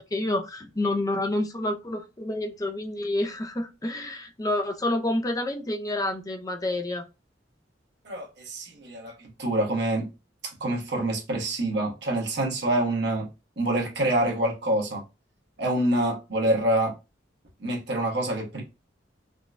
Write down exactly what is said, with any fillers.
che io non non suono alcuno strumento, quindi no, sono completamente ignorante in materia. Però è simile alla pittura come, come forma espressiva, cioè nel senso è un, un voler creare qualcosa, è un voler mettere una cosa che pri-